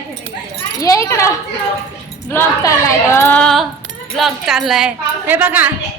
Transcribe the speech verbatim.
ये इकडं ब्लॉग चाललाय ग ब्लॉग चाललाय हे बघा